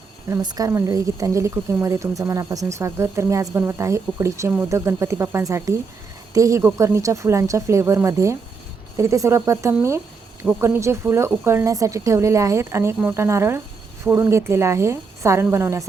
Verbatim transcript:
नमस्कार मंडळी, गीतांजली कुकिंगमध्ये तुमचं मनापासून स्वागत। तर मी आज बनवत आहे उकडीचे मोदक गणपती बाप्पांसाठी, तेही गोकर्णीच्या फुलांच्या फ्लेवरमध्ये। तर इथे सर्वप्रथम मी गोकर्णीचे फुलं उकळण्यासाठी ठेवलेले आहेत आणि एक मोठा नारळ फोडून घेतलेला आहे सारण बनवण्यासाठी।